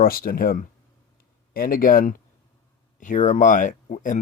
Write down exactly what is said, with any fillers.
trust in him. And again, here am I. And